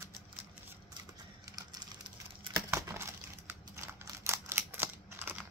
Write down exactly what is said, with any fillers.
(no speech)